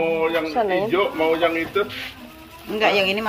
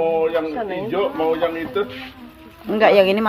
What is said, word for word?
Mau yang hijau, mau yang itu? Enggak, yang ini